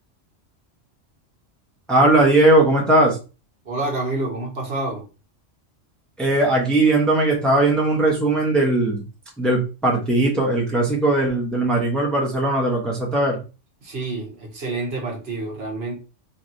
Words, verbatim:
Habla Diego, ¿cómo estás? Hola Camilo, ¿cómo has pasado? Eh, aquí viéndome que estaba viendo un resumen del, del partidito, el clásico del, del Madrid con el Barcelona, ¿te lo alcanzaste a ver? Sí, excelente partido, realmente.